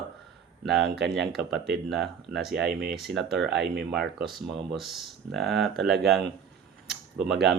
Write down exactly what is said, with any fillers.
ng kanyang kapatid na, na si Imee, Senator Imee Marcos mga boss, na talagang gumagamit